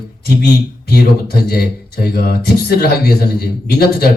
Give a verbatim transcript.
디비비로부터 이제 저희가 팁스를 하기 위해서는 이제 민간 투자를